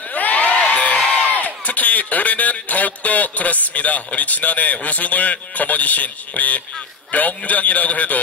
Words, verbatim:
네. 특히 올해는 더욱더 그렇습니다. 우리 지난해 우승을 거머쥐신 우리 명장이라고 해도